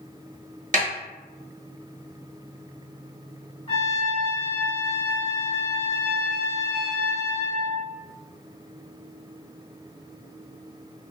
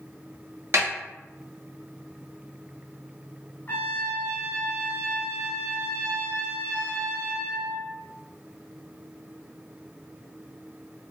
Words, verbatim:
(no speech)